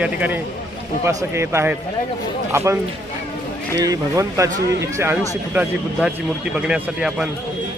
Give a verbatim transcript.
या ठिकाणी उपासक येत आहेत। आपण ही भगवंताची एकशे ऐंशी फुटाची बुद्धाची मूर्ती बघण्यासाठी आपण